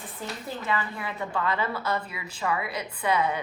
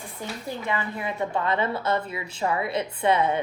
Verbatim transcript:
The same thing down here at the bottom of your chart. It says